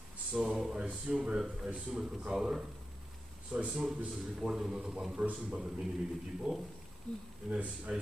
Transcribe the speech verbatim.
So I assume that I assume it to color. So I assume this is recording not of one person but of many, many people. Mm. And I, I